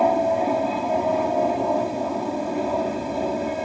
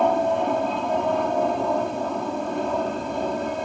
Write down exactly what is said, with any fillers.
(no speech)